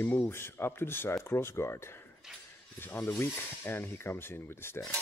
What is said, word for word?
He moves up to the side, cross guard. He's on the weak and he comes in with the stab.